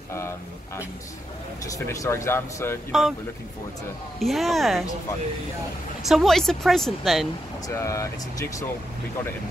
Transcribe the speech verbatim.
um, and just finished our exams, so you know, oh. we're looking forward to yeah. fun. So what is the present then? It's, uh, it's a jigsaw. We got it in